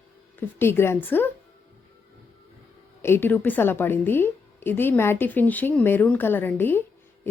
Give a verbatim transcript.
Fifty grams eighty rupees అలా పడింది. ఇది మ్యాటి ఫినిషింగ్ మెరూన్ కలర్ అండి.